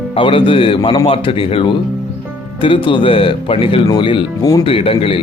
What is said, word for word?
அவரது மனமாற்ற நிகழ்வு திருத்தூத பணிகள் நூலில் மூன்று இடங்களில்